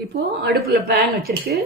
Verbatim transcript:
இப்போது அடுப்பில் பேன் வச்சுருக்கு.